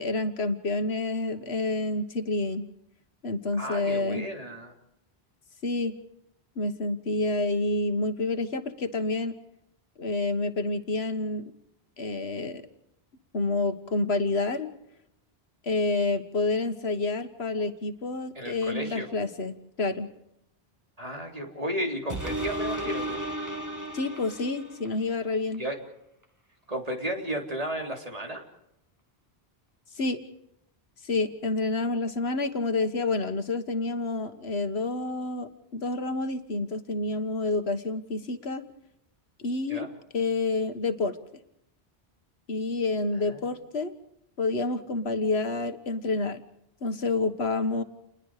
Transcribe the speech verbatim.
eran campeones en Chile. Ah, qué Entonces, buena. sí, me sentía ahí muy privilegiada porque también eh, me permitían eh, como convalidar, eh, poder ensayar para el equipo En el en las colegio. clases, claro. Ah, qué... Oye, ¿y competían, me imagino? Sí, pues sí, sí nos iba re ¿Y bien. ahí- competían y entrenaban en la semana? Sí, sí, entrenábamos la semana y como te decía, bueno, nosotros teníamos eh, dos, dos ramos distintos, teníamos educación física y ¿Ya? eh, deporte. Y en Ah, deporte podíamos convalidar entrenar. Entonces ocupábamos